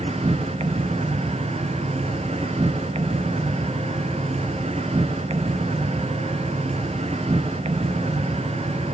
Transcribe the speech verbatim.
(no speech)